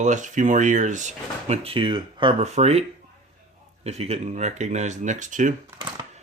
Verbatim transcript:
The last few more years went to Harbor Freight, if you couldn't recognize the next two.